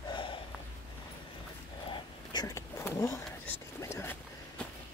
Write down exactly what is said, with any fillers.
Tricky pull. Just take my time.